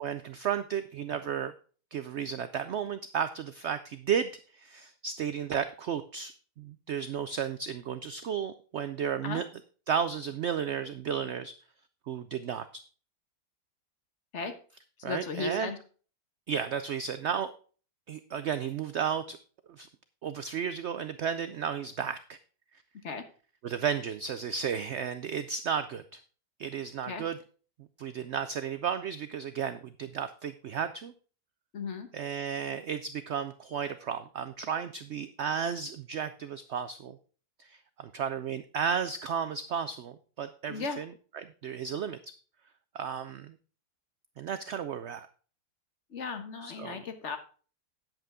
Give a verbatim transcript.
When confronted, he never gave a reason at that moment. After the fact, he did, stating that, quote, there's no sense in going to school when there are Uh-huh. mi- thousands of millionaires and billionaires who did not, Okay. So that's right? what he And said. yeah, that's what he said. Now, he, again, he moved out f- over three years ago, independent. Now he's back Okay. with a vengeance, as they say, and it's not good. It is not Okay. good. We did not set any boundaries because, again, we did not think we had to, Mhm. and it's become quite a problem. I'm trying to be as objective as possible. I'm trying to remain as calm as possible, but Yeah. everything, right? There is a limit, um, and that's kind of where we're at. Yeah. No, I I So, get that.